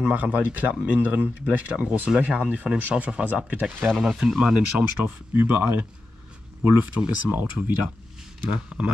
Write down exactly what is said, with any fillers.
machen, weil die Klappen innen drin, die Blechklappen große Löcher haben, die von dem Schaumstoff also abgedeckt werden und dann findet man den Schaumstoff überall, wo Lüftung ist im Auto wieder. Ne?